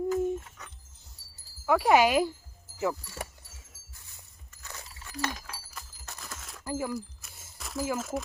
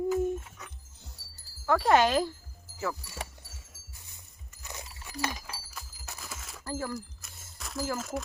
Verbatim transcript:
โอเคจบมะยมมะยมคุก